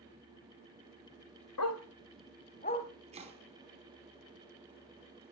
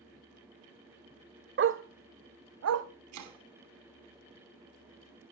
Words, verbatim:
(no speech)